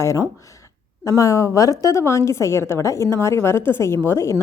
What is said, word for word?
ஆயிரும். நம்ம வறுத்தது வாங்கி செய்கிறத விட இந்த மாதிரி வறுத்து செய்யும்போது இன்னும்